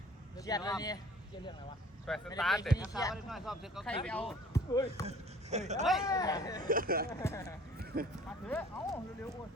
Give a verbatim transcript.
เครียดเลยนี่เครียดเรื่องอะไรวะแปดสตาร์ทเด็ดใครไปเอาเฮ้ยเฮ้ยมาเถอะเอาเร็วๆ